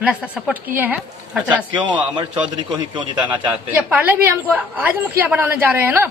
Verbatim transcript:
अपना सपोर्ट किए हैं। अच्छा, क्यों अमर चौधरी को ही क्यों जिताना चाहते हैं? ये पहले भी हमको आज मुखिया बनाने जा रहे हैं ना,